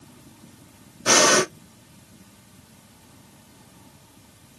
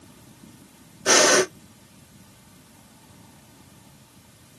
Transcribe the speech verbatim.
(no speech)